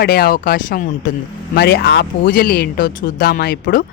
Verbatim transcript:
పడే అవకాశం ఉంటుంది. మరి ఆ పూజలు ఏంటో చూద్దామా ఇప్పుడు.